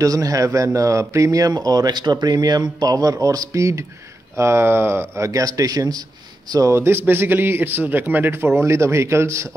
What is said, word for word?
doesn't have an uh, premium or extra premium power or speed uh, uh, gas stations. So this basically it's recommended for only the vehicles